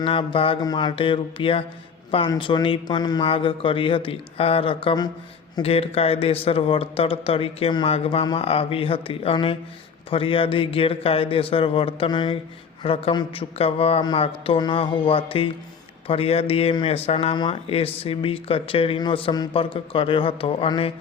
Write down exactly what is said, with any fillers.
ના ભાગ માટે રૂપિયા પાંચસોની પણ માગ કરી હતી. આ રકમ ગેરકાયદેસર વળતર તરીકે માગવામાં આવી હતી અને ફરિયાદી ગેરકાયદેસર વળતરની રકમ ચૂકવવા માગતો ન હોવાથી ફરિયાદીએ મહેસાણામાં એસીબી કચેરીનો સંપર્ક કર્યો હતો અને